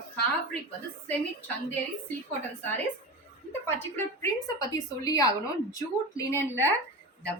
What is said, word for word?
Fabric வந்து semi Chanderi silk cotton saris. இந்த particular பிரிண்ட்ஸை பற்றி சொல்லி ஆகணும். ஜூட் லினனில் த